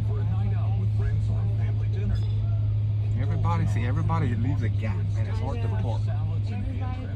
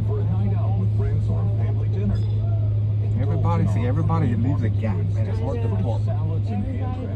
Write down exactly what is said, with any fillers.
Everybody, see, everybody leaves a gap, and it's hard to pull.